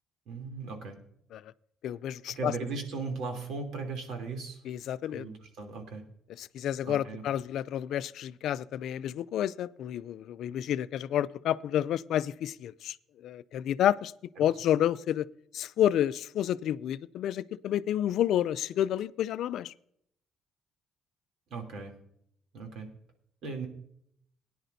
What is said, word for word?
Hum, ok. Aham. Pelo mesmo que se Quer dizer, passa existe um plafond pré-gastado, é isso? Do exatamente. do Estado, ok, Eh, Se quiseres agora ok. trocar os eletrodomésticos em casa também é a mesma coisa. Por, i- imagina, queres agora trocar por eletrodomésticos mais eficientes. Eh, Candidatas e podes ou não ser, se for, se fores atribuído, também aquilo também tem um valor. Chegando ali, depois já não há mais. Ok, ok. Olha,